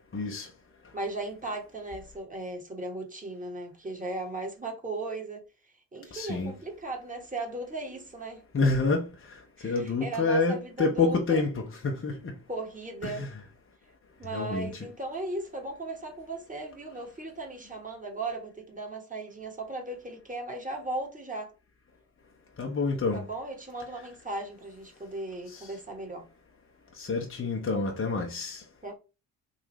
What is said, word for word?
Isso. Mas já impacta, né, so- é, sobre a rotina, né? Porque já é mais uma coisa. Enfim, é Sim. complicado, né? Ser adulto é isso, né? Ser É a adulto nossa é vida ter pouco adulta, tempo. corrida. Mas Realmente. então é isso, foi bom conversar com você, viu? Meu filho tá me chamando agora, eu vou ter que dar uma saidinha só pra ver o que ele quer, mas já volto já, Tá bom tá então. bom? Eu te mando uma mensagem pra gente poder conversar melhor. Certinho então. Até mais. Até